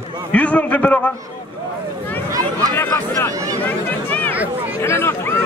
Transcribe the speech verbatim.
yuz ming deb beraman.